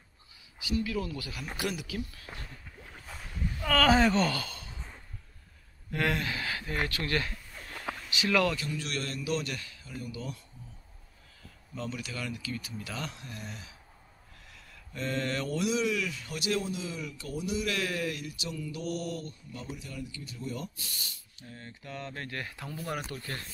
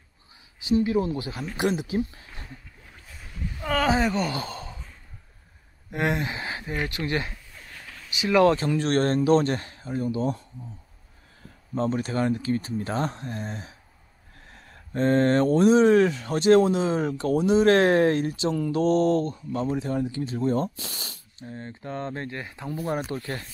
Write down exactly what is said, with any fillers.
신비로운 곳에 가는 그런 느낌? 아이고. 네, 대충 이제 신라와 경주 여행도 이제 어느 정도 마무리 돼가는 느낌이 듭니다. 예. 예, 오늘, 어제 오늘, 그러니까 오늘의 일정도 마무리 돼가는 느낌이 들고요. 예, 그 다음에 이제 당분간은 또 이렇게